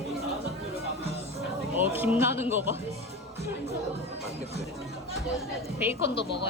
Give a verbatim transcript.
어, 김 나는 거 봐. 베이컨도 먹어야